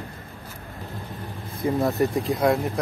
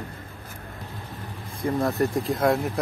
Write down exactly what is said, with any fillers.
сімнадцять такі гарні.